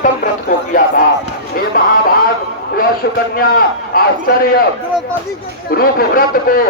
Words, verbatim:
व्रत को किया था। ये महाभाग वह सुकन्या आश्चर्य रूप व्रत को